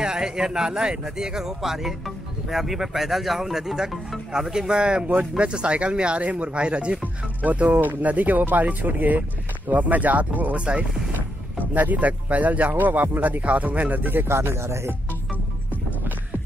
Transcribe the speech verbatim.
ये नाला है, नदी अगर हो पा रही है तो मैं अभी मैं पैदल जाऊँ नदी तक। अब कि मैं मैं तो साइकिल में आ रहे हैं मोर भाई रजीब, वो तो नदी के वो पारी छूट गए, तो अब मैं जाता हूँ वो साइड नदी तक पैदल जाऊँ। अब आप मतलब दिखा दूँ मैं नदी के कहाँ नज़ारा है।